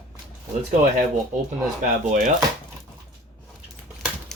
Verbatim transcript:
Let's go ahead. We'll open this bad boy up.